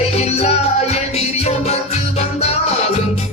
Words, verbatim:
இல்லா எதிர் எமக்கு வந்தாலும்